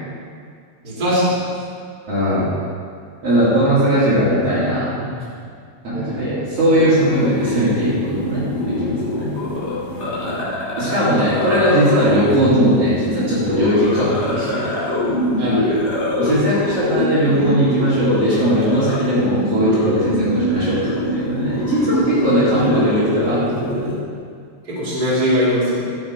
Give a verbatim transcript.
うん。だからドーナツガジュアルみたいな感じで、そういう側面で攻めていくこともね、できますよね。しかもね、これが実は旅行ともね、実はちょっと領域が被ったりして、なんで、節約した金で旅行に行きましょう。で、しかも旅行先でもこういうところで節約しましょうとかっていうのね、実は結構ね、被る領域があると思う。結構シナジーがありますよね。